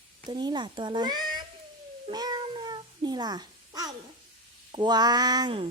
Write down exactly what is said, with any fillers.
ตัวนี้ล่ะตัวอะไรแมวแมวนี่ล่ะกวาง